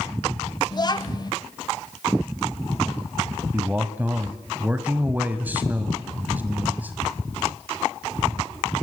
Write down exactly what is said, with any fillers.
Yes. He walked on, working away the snow with his knees.